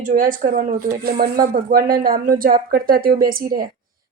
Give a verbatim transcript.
જોયા જ કરવાનું હતું. એટલે મનમાં ભગવાનના નામનો જાપ કરતા તેઓ બેસી રહ્યા.